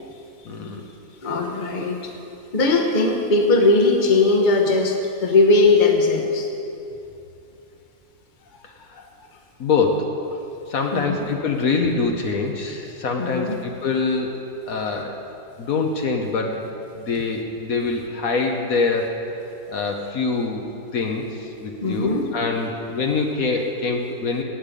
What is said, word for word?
Alright. Do you think people really change or just reveal themselves? Both. Sometimes people really do change. Sometimes people uh, don't change, but they they will hide their uh, few things with you. Mm-hmm. And when you came, came when